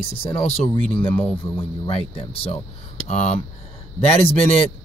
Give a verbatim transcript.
and also reading them over when you write them. So um, that has been it.